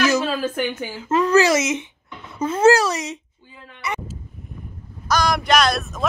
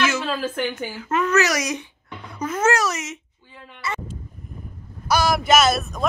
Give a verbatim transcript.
you. Not even on the same team. Really? Really? We are not. Um, Jazz, what